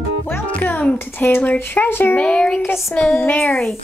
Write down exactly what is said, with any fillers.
Welcome to Taylor Treasures. Merry Christmas. Merry